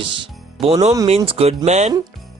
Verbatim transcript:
Bono means good man.